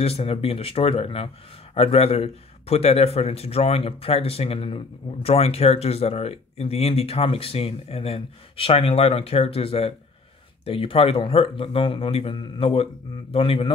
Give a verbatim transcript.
existing or being destroyed right now. I'd rather put that effort into drawing and practicing and drawing characters that are in the indie comic scene, and then shining light on characters that that you probably don't hurt, don't don't even know what don't even know.